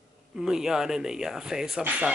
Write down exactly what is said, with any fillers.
มึงอย่าเนี่ยอย่าเฟซซ้ำ